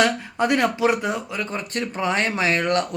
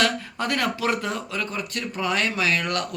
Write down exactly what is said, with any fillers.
അതിനപ്പുറത്ത് ഒരു കുറച്ച് പ്രായമായുള്ള